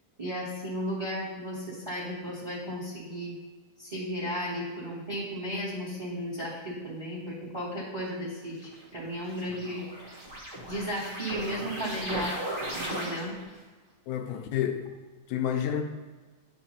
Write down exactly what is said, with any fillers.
E assim, um lugar que você saiba que você vai conseguir se virar ali por um tempo, mesmo sendo um desafio também, porque qualquer coisa desse tipo para mim é um grande desafio, mesmo familiar, entendeu? É porque tu imagina.